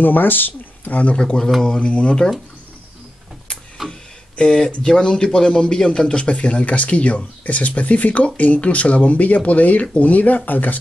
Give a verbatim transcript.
Uno más, ahora no recuerdo ningún otro. Eh, llevan un tipo de bombilla un tanto especial. El casquillo es específico e incluso la bombilla puede ir unida al casquillo.